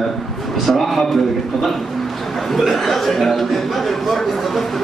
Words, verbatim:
بصراحه بقضاء